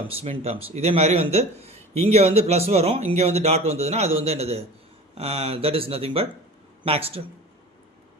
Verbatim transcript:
மின் டேர்ம்ஸ். இதே மாதிரி வந்து இங்கே வந்து ப்ளஸ் வரும், இங்கே வந்து டாட் வந்ததுன்னா அது வந்து என்னது, that is nothing but maths term.